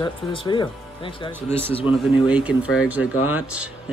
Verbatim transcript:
That's for this video. Thanks, guys. So this is one of the new Akin frags I got.